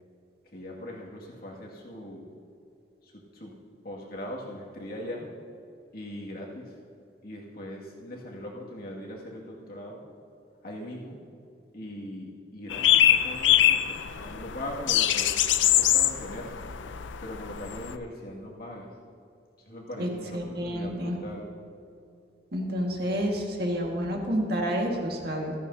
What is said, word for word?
que ya por ejemplo se fue a hacer su, su, su posgrado, su maestría allá, y gratis, y después le salió la oportunidad de ir a hacer el doctorado ahí mismo, y, y gratis. No lo paga como lo pero como tal la universidad no paga. Eso me parece. Excelente. Entonces sería bueno apuntar a eso, ¿sabes?